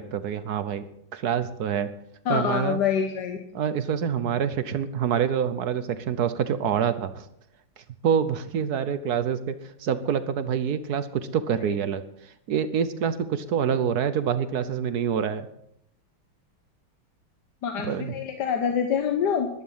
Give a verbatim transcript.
लगता था कि हाँ भाई क्लास तो है। और हाँ हमारा वही वही। और इस वजह से हमारे सेक्शन हमारे जो हमारा जो सेक्शन था उसका जो ऑरा था वो बाकी सारे क्लासेस पे सबको लगता था भाई ये क्लास कुछ तो कर रही है अलग, ये इस क्लास में कुछ तो अलग हो रहा है जो बाकी क्लासेस में नहीं हो रहा है। मास्क भी तो नहीं लेकर आ जाते थे हम लोग।